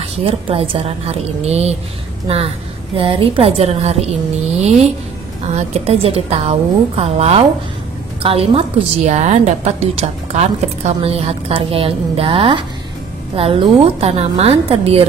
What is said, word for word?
akhir pelajaran hari ini. Nah, dari pelajaran hari ini uh, kita jadi tahu kalau kalimat pujian dapat diucapkan ketika melihat karya yang indah, lalu tanaman terdiri